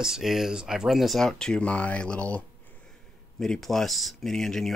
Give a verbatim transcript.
This is, I've run this out to my little MIDI Plus mini engine U